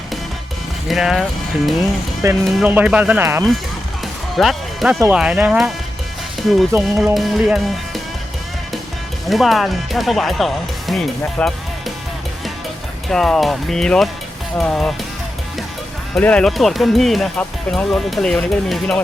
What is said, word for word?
นี่นะถึงเป็นโรงพยาบาลสนามรัฐลาดสวายนะฮะอยู่ตรงโรงเรียนอนุบาลลาดสวายสองนี่นะครับก็มีรถเอ่อเขาเรียกอะไรรถตรวจเคลื่อนที่นะครับเป็นรถเอ็กซเรย์วันนี้ก็จะมีพี่น้อง